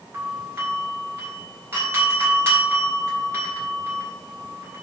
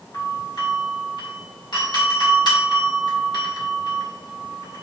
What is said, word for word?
(no speech)